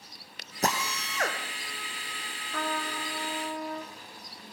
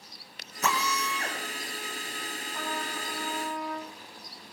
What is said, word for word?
(no speech)